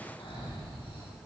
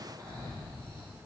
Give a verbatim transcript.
(no speech)